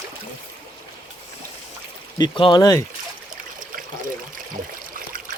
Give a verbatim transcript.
บีบคอเลย